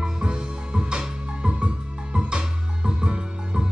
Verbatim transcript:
(no speech)